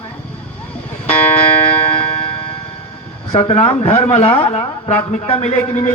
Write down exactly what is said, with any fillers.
सतनाम धर्माला प्राथमिकता मिले की नहीं मिले?